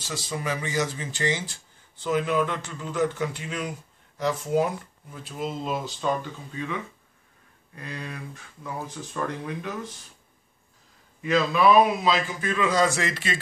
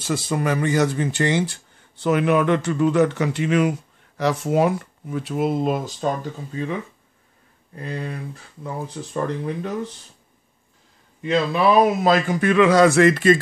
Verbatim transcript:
system memory has been changed. So in order to do that, continue F one, which will uh, start the computer. And now it's just starting Windows. Yeah, now my computer has eight gig